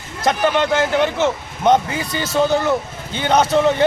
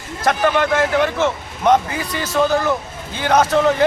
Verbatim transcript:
చట్టబద్ధమైనంత వరకు మా బీసీ సోదరులు ఈ రాష్ట్రంలో